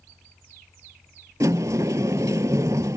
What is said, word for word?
(no speech)